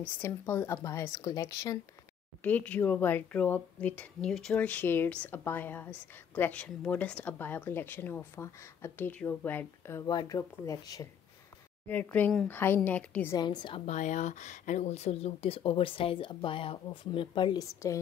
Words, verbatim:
Simple abayas collection. Update your wardrobe with neutral shades abayas collection. Modest abaya collection offer. Update your ward, uh, wardrobe collection. Featuring high neck designs abaya and also look this oversized abaya of pearl stain.